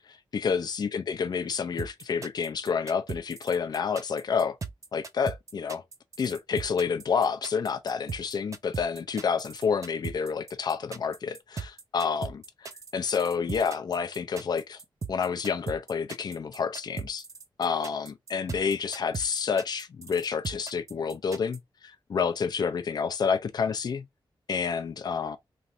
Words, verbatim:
because you can think of maybe some of your favorite games growing up, and if you play them now, it's like, "Oh, like that," you know, "these are pixelated blobs, they're not that interesting." But then in two thousand four, maybe they were like the top of the market. Um, and so, yeah, when I think of like when I was younger, I played the Kingdom of Hearts games, um, and they just had such rich artistic world building relative to everything else that I could kind of see. And uh,